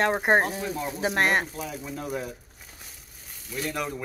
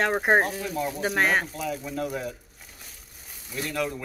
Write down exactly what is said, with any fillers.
Shower curtain, the mat. Flag, we know that. We didn't know that we